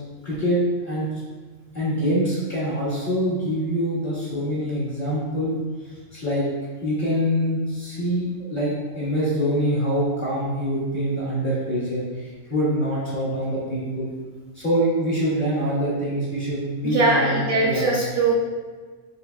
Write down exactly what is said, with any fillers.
cricket and and games can also give you the so many examples, like you can see like M S Dhoni how calm he would be in the under pressure. He would not shout on the people. So we should learn all the things. We should be, Yeah, he tells yeah, us to